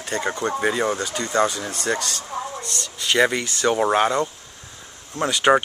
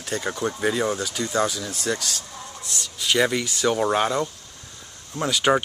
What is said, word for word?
Take a quick video of this two thousand six Chevy Silverado. I'm going to start